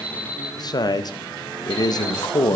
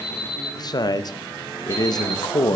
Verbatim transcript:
Besides, it isn't core